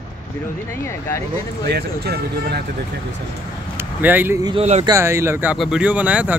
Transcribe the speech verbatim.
विरोधी नहीं है गाड़ी देने में। भैया से पूछे ना वीडियो बनाए तो देखें कैसा। भैया ये जो लड़का है, ये लड़का आपका वीडियो बनाया था।